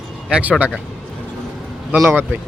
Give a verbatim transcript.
একশো টাকা। ধন্যবাদ ভাই।